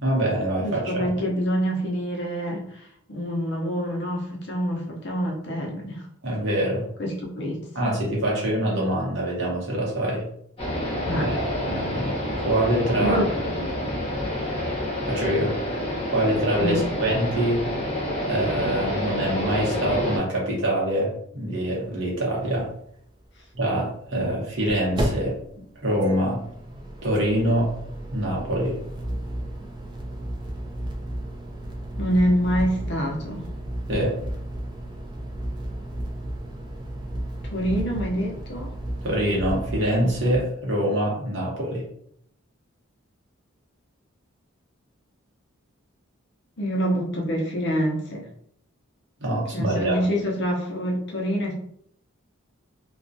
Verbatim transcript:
Va bene, vai, Giusto facciamo. perché bisogna finire un lavoro, no? Facciamolo, portiamolo a termine, È vero. questo quiz. Anzi, ti faccio io una domanda, vediamo se la sai. Vai. Quale tra... Io Faccio io. Quale tra le vai. seguenti eh, non è mai stata una capitale dell'Italia? Tra eh, Firenze, Roma, Torino, Napoli. Non è mai stato. Sì. Torino, mi hai detto? Torino, Firenze, Roma, Napoli. Io la butto per Firenze. No, Essere sbagliato. indeciso tra Fu- Torino e